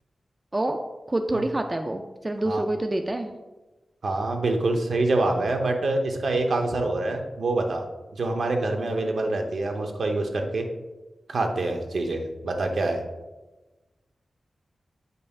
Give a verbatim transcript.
ओ, खुद थोड़ी खाता है वो, सिर्फ दूसरों को ही हाँ। तो देता है। हाँ बिल्कुल सही जवाब है, बट इसका एक आंसर और है, वो बता। जो हमारे घर में अवेलेबल रहती है, हम उसका यूज़ करके खाते हैं चीज़ें, बता क्या है।